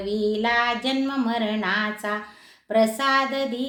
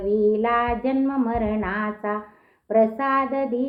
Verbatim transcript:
villa जन्म मरणाचा प्रसाद दि